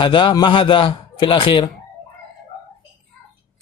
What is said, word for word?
هذا ما هذا في الأخير؟